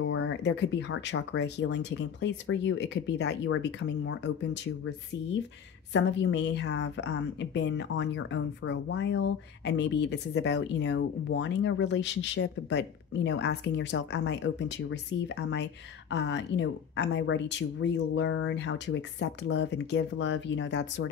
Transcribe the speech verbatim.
or there could be heart chakra healing taking place for you. It could be that you are becoming more open to receive. Some of you may have um, been on your own for a while, and maybe this is about, you know, wanting a relationship, but, you know, asking yourself, am I open to receive? Am I, uh, you know, am I ready to relearn how to accept love and give love? You know, that sort of